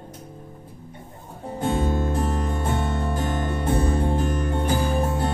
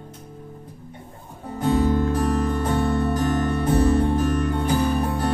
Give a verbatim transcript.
(no speech)